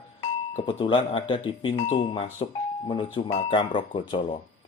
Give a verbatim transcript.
Kebetulan ada di pintu masuk menuju makam Rogocolo.